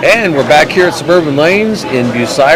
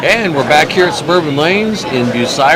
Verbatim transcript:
And we're back here at Suburban Lanes in Bucyrus.